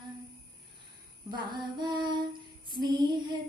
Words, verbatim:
വാവാ സ്നേഹ